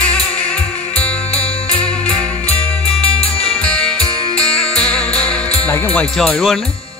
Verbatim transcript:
Đánh ở ngoài trời luôn đấy.